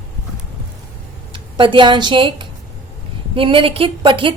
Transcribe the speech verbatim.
पद्यांश एक, निम्नलिखित पठित